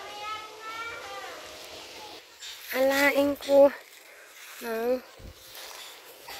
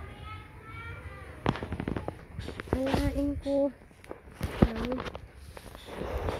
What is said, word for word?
Ala engku. Mau.